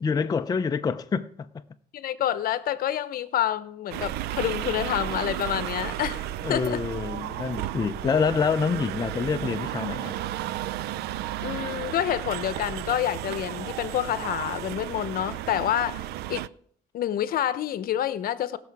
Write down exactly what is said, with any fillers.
อยู่ในกฎใช่ไหมอยู่ในกฎใช่ไหมอยู่ในกฎแล้วแต่ก็ยังมีความเหมือนกับพดุงคุณธรรมอะไรประมาณเนี้ย เออนั่นสิแล้วแล้วแล้วน้องหญิงเราจะเลือกเรียนวิชาไหนอืมด้วยเหตุผลเดียวกันก็อยากจะเรียนที่เป็นพวกคาถาเป็นเวทมนต์เนาะแต่ว่าอีกหนึ่งวิชาที่หญิงคิดว่าหญิงน่าจะ